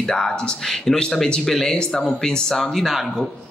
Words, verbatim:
cidades. E nós também de Belém estamos pensando em algo